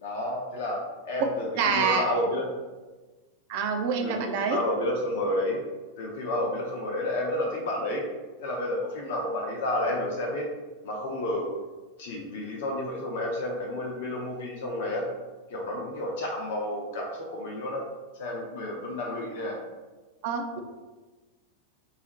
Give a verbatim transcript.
Đó, thế là em Ủa, từ cái phim là Hoa hậu nhá. À, gu em là bạn Từ đấy. Hoa hậu Midsummer đấy, từ phim Hoa hậu Midsummer đấy là em rất là thích bạn đấy. Thế là bây giờ có phim nào của bạn ấy ra là em đều xem hết. Mà không ngờ chỉ vì lý do như vậy thôi mà em xem cái Milo Movie trong này á, kiểu nó đúng kiểu chạm vào cảm xúc của mình luôn á. Xem bây giờ vẫn đang lụy đây này. Ờ